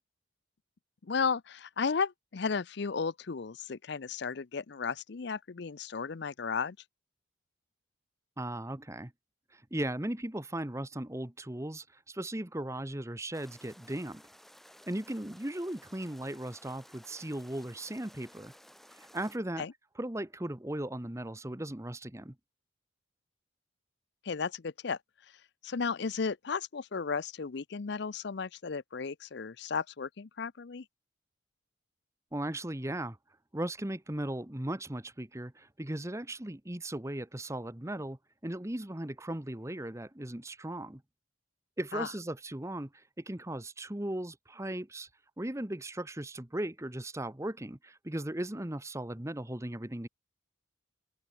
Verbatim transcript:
Well, I have had a few old tools that kind of started getting rusty after being stored in my garage. Ah, okay. Yeah, many people find rust on old tools, especially if garages or sheds get damp. And you can usually clean light rust off with steel wool or sandpaper. After that, Okay. put a light coat of oil on the metal so it doesn't rust again. Okay, that's a good tip. So now, is it possible for rust to weaken metal so much that it breaks or stops working properly? Well, actually, yeah. Rust can make the metal much, much weaker because it actually eats away at the solid metal and it leaves behind a crumbly layer that isn't strong. If rust Ah, is left too long, it can cause tools, pipes, or even big structures to break or just stop working because there isn't enough solid metal holding everything together.